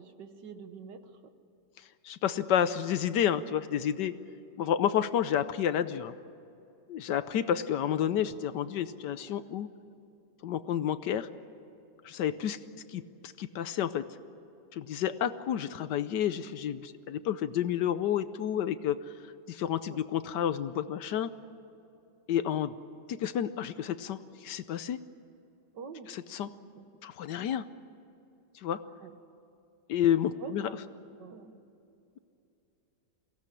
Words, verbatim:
Je vais essayer de m'y mettre. Je sais pas, c'est pas c'est des idées, hein, tu vois? C'est des idées. Moi fran moi franchement, j'ai appris à la dure, hein. J'ai appris parce qu'à un moment donné, j'étais rendu à une situation où, sur mon compte bancaire, je savais plus ce ce qui ce qui passait, en fait. Je me disais: «Ah cool, j'ai travaillé, j'ai fait j'ai» à l'époque, j'ai fait deux mille euros et tout avec, heu, différents types de contrats dans une boîte machin et en quelques semaines: «Ah j'ai que sept cents, qu'est-ce qui s'est passé? J'ai que Oh! sept cents». Je comprenais rien, tu vois? Ouais. Et mon Ouais, premier c'est a